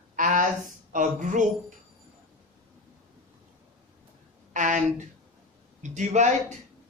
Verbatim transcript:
as a group and divide